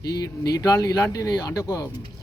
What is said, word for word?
ఈ ఇట్లాంటి ఇలాంటి అంటే ఒక